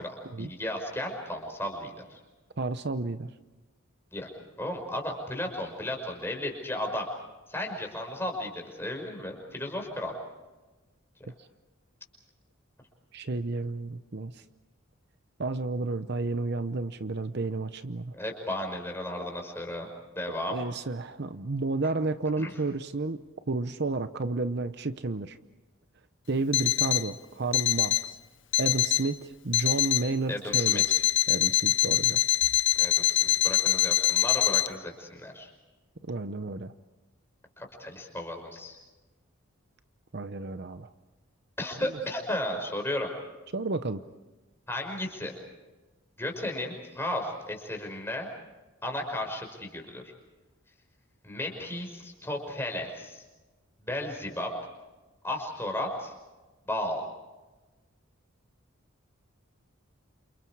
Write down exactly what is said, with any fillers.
Bilge asker, tanrısal lider. Tanrısal lider. Ya oğlum adam Platon, Platon devletçi adam. Sence tanrısal lideri sevebilir mi? Filozof kral. Peki. Bir şey diyemiyorum. Neyse. Bazen olur öyle. Daha yeni uyandığım için biraz beynim açılmadı. Hep bahanelerin ardına sıra. Devam. Neyse. Modern ekonomi teorisinin kurucusu olarak kabul edilen kişi kimdir? David Ricardo, Karl Marx, Adam Smith, John Maynard Adam Keynes. Smith. Adam Smith doğru cevap. Adam Smith. Bırakınız yapsınlar, bırakınız etsinler. Öyle böyle. Kapitalist babamız. Aynen öyle abi. Soruyorum. Sor bakalım. Hangisi Goethe'nin Faust eserinde ana karşıt figürüdür? Mephistopheles, Belzebub, Astorat, Baal.